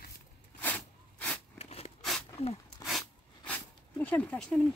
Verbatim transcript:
لا مش هم تاشتمني